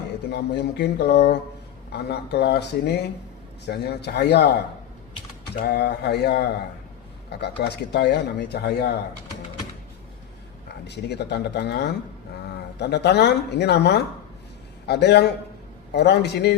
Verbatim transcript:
Itu namanya mungkin kalau anak kelas ini misalnya Cahaya. Cahaya. Kakak kelas kita ya namanya Cahaya. Nah, di sini kita tanda tangan. Nah, tanda tangan ini nama. Ada yang orang di sini